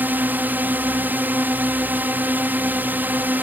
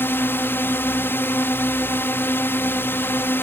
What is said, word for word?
(no speech)